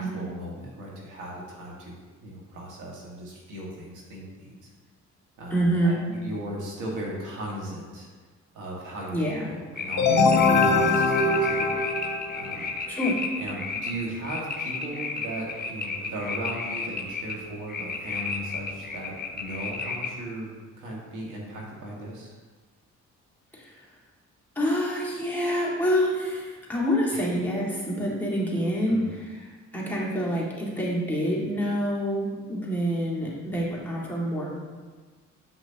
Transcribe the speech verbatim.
full moment, right? To have the time to, you know, process and just feel things, think things. Um, but Mhm. you- you're still very cognizant of how you're Yeah. feeling and all these things that causes to you too. Um, Sure. and do you have people that you know that are around you that you care for, like family and such, that know how much you're kind of being impacted by this? Uh, yeah, well, I wanna say yes, but then again, Mm, I kinda feel like if they did know, then they would offer more